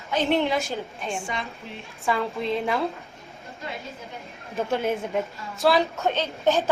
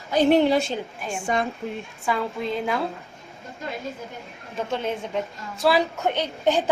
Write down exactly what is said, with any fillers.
ai ming lo shil them sangpui sangpui nang Doctor Elizabeth Doctor Elizabeth chuan